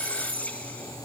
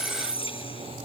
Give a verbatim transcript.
(no speech)